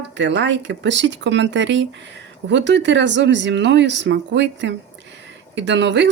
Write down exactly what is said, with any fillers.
Ставте лайки, пишіть коментарі, готуйте разом зі мною, смакуйте. І до нових